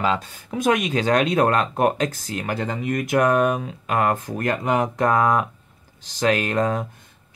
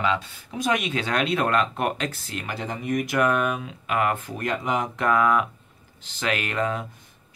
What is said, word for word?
嘛？咁所以其實喺呢度啦，個 x 咪就等於將啊負一啦加四啦。